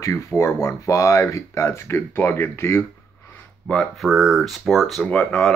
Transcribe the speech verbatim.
two four one five. That's a good plug-in too. But for sports and whatnot,